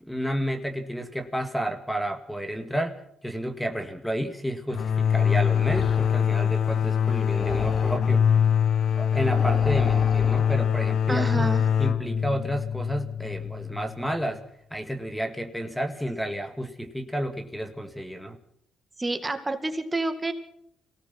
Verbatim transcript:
una meta que tienes que pasar para poder entrar, yo siento que, por ejemplo, ahí sí justificaría los medios, porque al final de cuentas es por el bien de uno propio, en la parte de mentir, ¿no? Pero, por ejemplo, ya si Ajá. implica otras cosas, eh, pues más malas, ahí se tendría que pensar si en realidad justifica lo que quieres conseguir, ¿no? Sí, aparte siento yo que